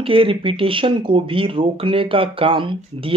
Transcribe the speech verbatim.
के रिपीटेशन को भी रोकने का काम दिया।